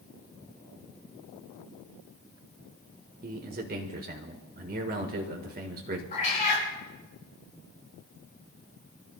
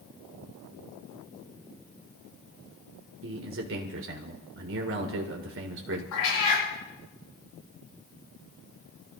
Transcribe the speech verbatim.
He is a dangerous animal, a near relative of the famous grizzly.